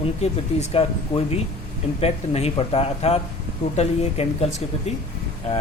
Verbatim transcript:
उनके प्रति इसका कोई भी इम्पैक्ट नहीं पड़ता, अर्थात टोटली ये केमिकल्स के प्रति